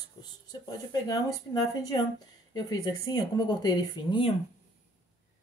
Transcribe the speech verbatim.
Você pode pegar um espinafre indiano. Eu fiz assim, ó, como eu cortei ele fininho,